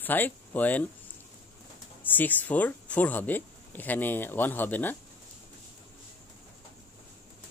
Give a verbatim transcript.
Five point six four four হবে, এখানে one হবে না।